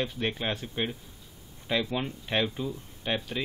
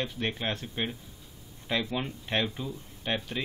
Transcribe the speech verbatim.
types they classified type one, type two, type three.